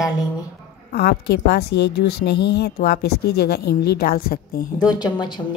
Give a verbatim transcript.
डालेंगे। आपके पास ये जूस नहीं है तो आप इसकी जगह इमली डाल सकते हैं। दो चम्मच हमने